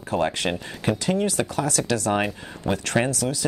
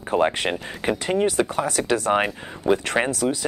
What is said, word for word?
collection continues the classic design with translucent